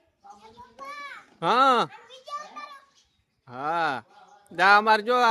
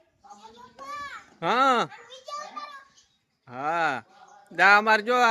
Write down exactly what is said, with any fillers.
હા હા જા અમાર જો